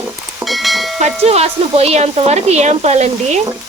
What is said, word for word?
పచ్చి వాసన పోయేంత వరకు ఏంపాలండి.